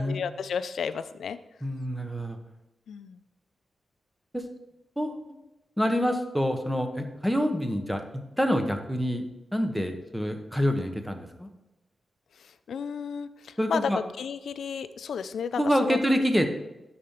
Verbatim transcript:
じに私はしちゃいますね。うん、なるほど。うん。です、となりますと、その、え、火曜日にじゃあ行ったのは逆に、なんでそれ火曜日は行けたんですか？うーん、ま、それとかだからギリギリそうですね、なんかそのこが受け取り期限